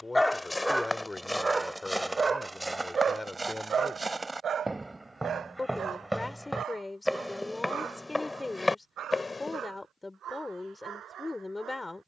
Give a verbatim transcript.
voices of two angry men were heard, and one of the men was that of Ben Bowman. Open the grassy graves with their long skinny fingers, pulled out the bones and threw them about.